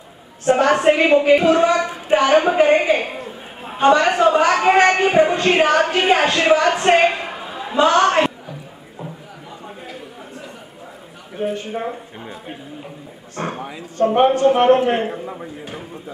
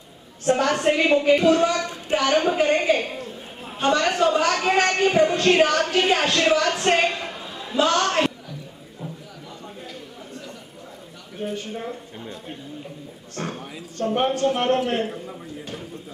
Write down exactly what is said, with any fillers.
समाज सेवी मुकेश पूर्वक प्रारंभ करेंगे। हमारा सौभाग्य है कि प्रभु श्री राम जी के आशीर्वाद से मां जय श्री राम सम्मान समारोह में